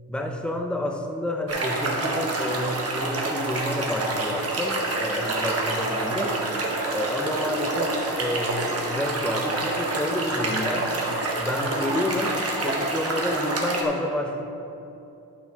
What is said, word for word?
Ben şu anda aslında hani ama maalesef renk var. Çünkü şöyle bir durum var. Ben görüyorum pozisyonlara yüzden fazla başvuru